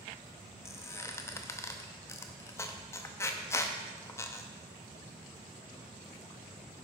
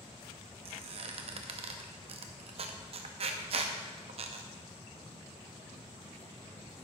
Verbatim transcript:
(no speech)